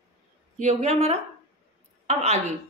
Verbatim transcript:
ये हो गया हमारा। अब आगे